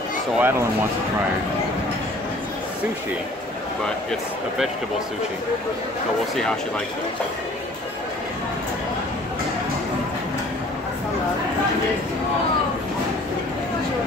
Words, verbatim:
So Adeline wants to try sushi, but it's a vegetable sushi. So we'll see how she likes it.